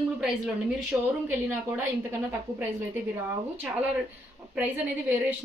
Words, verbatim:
Price లో ఉంది. మీరు షోరూమ్ కి వెళ్ళినా కూడా ఇంతకన్నా తక్కువ ప్రైస్ లో అయితే ఇవి రావు. చాలా ప్రైస్ అనేది వేరియేషన్